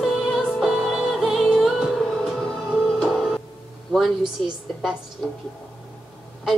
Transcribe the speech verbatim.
One who sees the best in people.